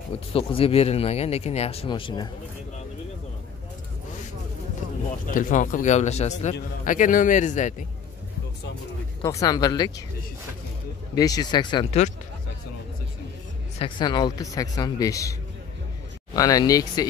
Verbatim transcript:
o'ttiz to'qqiz ga berilmagan, lekin yaxshi mashina. Telefon qilib gaplashasizlar. Aka, nomeringizni ayting. to'qson birlik besh yuz sakson to'rt sakson olti sakson besh. Mana Nexia